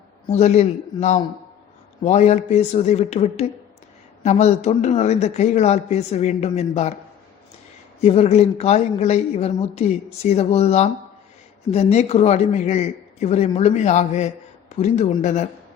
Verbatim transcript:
முதலில் நாம் வாயால் பேசுவதை விட்டுவிட்டு நமது தொண்டு நிறைந்த கைகளால் பேச வேண்டும் என்பார். இவர்களின் காயங்களை இவர் முத்தி செய்தபோதுதான் இந்த நேக்ரோ அடிமைகள் இவரை முழுமையாக புரிந்து கொண்டனர்.